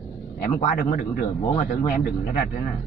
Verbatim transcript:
Em quá đừng có đừng rửa bố mà tự em đừng nó ra trên này.